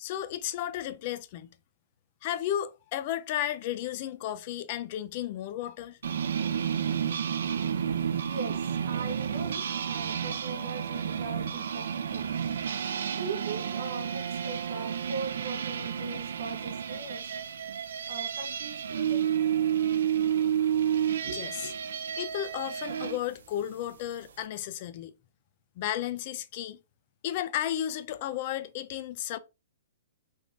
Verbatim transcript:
So it's not a replacement. Have you ever tried reducing coffee and drinking more water? Yes, I know uh, fresh energy without the coffee cup. Do you think uh, mix with uh, cold water usually causes illness? Uh, confused breathing? Yes, people often avoid cold water unnecessarily. Balance is key. Even I use it to avoid it in some.